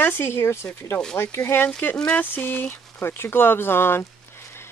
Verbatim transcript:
Messy here, so if you don't like your hands getting messy, put your gloves on.